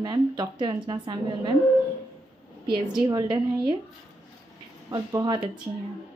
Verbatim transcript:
Ma'am doctor Anjana Samuel ma'am PhD holder हैं ये और बहुत अच्छी हैं।